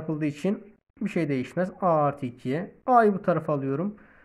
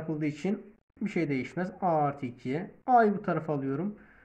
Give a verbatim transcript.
yapıldığı için bir şey değişmez. A artı ikiye. A'yı bu tarafa alıyorum.